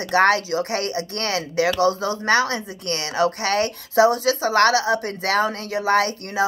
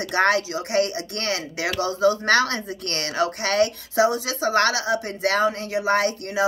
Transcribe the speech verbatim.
to guide you, okay? Again, there goes those mountains again, okay? So it's just a lot of up and down in your life, you know.